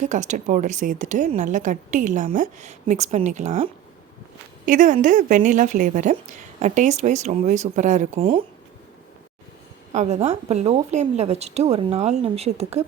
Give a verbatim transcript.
Custard powder சேர்த்துட்டு நல்லா கட்டி இல்லாமல் மிக்ஸ் பண்ணிக்கலாம். இது வந்து வெண்ணிலா ஃப்ளேவரு. டேஸ்ட் வைஸ் ரொம்பவே சூப்பராக இருக்கும். அவ்வளோதான். இப்போ லோ ஃப்ளேமில் வச்சுட்டு ஒரு நாலு நிமிஷத்துக்கு